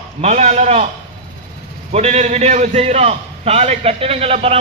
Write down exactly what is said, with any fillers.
மழை அலறோம், குடிநீர் விநியோகம் செய்கிறோம், சாலை கட்டிடங்களை